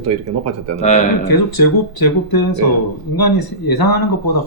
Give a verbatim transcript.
또 이렇게 높아졌다는 거예요. 네. 계속 제곱 제곱돼서 네. 인간이 예상하는 것보다